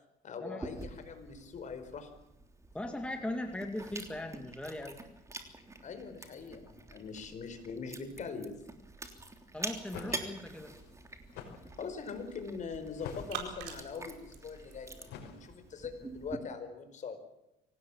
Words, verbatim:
او تمام. اي حاجه من السوق هيفرحوا. واحسن حاجه كمان الحاجات دي رخيصه يعني مش غاليه قوي. ايوه دي حقيقه، مش مش مش بتكلف. خلاص بنروح امتى كده؟ خلاص احنا ممكن نظبطها مثلا على اول الاسبوع اللي جاي، نشوف التذاكر دلوقتي على الويب سايت.